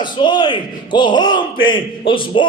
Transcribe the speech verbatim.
corrompem os bons